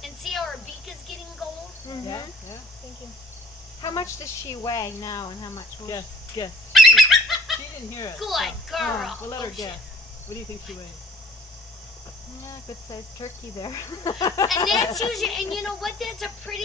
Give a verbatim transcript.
And see how her beak is getting gold? Mm-hmm. Yeah, yeah. Thank you. How much does she weigh now and how much will Guess, she? guess. She, she didn't hear us. Good so. girl. Oh, we'll let her oh, guess. Shit. What do you think she weighs? Yeah, good sized turkey there. And that's usually, and you know what? That's a pretty